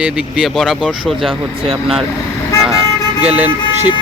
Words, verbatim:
এদিক দিয়ে বরাবর সোজা হচ্ছে আপনার গেলেন শিব